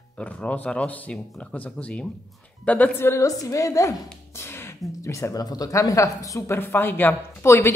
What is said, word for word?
rosa rossi, una cosa così. Dannazione, non si vede. Mi serve una fotocamera super faiga. Poi vediamo